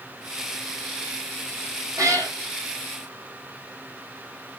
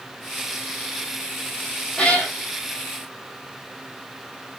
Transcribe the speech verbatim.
(no speech)